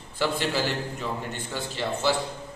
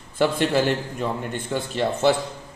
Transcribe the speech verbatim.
सबसे पहले जो हमने डिस्कस किया फर्स्ट